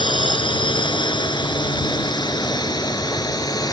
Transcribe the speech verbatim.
(no speech)